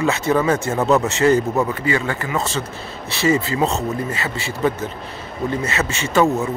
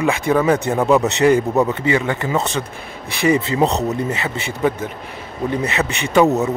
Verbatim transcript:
كل احتراماتي انا بابا شايب وبابا كبير، لكن نقصد الشايب في مخه واللي ما يحبش يتبدل واللي ما يحبش يطور